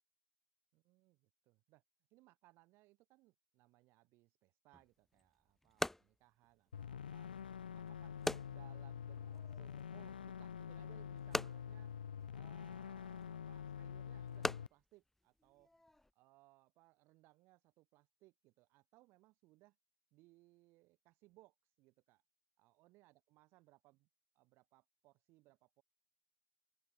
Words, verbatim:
Mmm, gitu. Nah, ini makanannya itu kan namanya habis pesta gitu kayak apa, pernikahan atau apa, apakah dalam bentuk seumur kita sebut aja misalnya, eee, apa, sayurnya sudah satu plastik atau, eee, apa, rendangnya satu plastik gitu atau memang sudah dikasih box gitu, Kak? Eee, oh, ini ada kemasan berapa, eee, berapa porsi berapa po